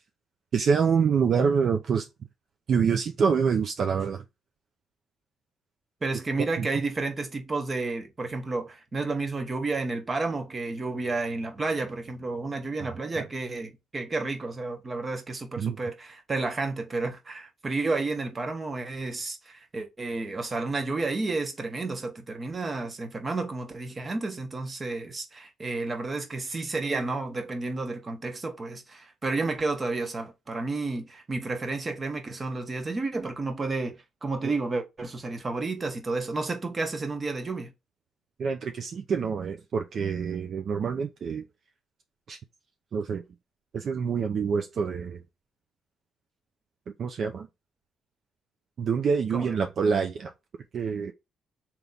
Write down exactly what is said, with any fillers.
Que sea un lugar, pues, lluviosito, a mí me gusta, la verdad. Pero es que mira que hay diferentes tipos de, por ejemplo, no es lo mismo lluvia en el páramo que lluvia en la playa. Por ejemplo, una lluvia en la playa, qué, qué, qué rico. O sea, la verdad es que es súper, Ujú. súper relajante, pero frío ahí en el páramo es, eh, eh, o sea, una lluvia ahí es tremendo. O sea, te terminas enfermando, como te dije antes. Entonces, eh, la verdad es que sí sería, ¿no? Dependiendo del contexto, pues, pero yo me quedo todavía, o sea, para mí, mi preferencia, créeme que son los días de lluvia, porque uno puede, como te digo, ver sus series favoritas y todo eso. No sé tú qué haces en un día de lluvia. Mira, entre que sí y que no, ¿eh? Porque normalmente, no sé, ese es muy ambiguo esto de, de- ¿cómo se llama? De un día de lluvia ¿Cómo? en la playa, porque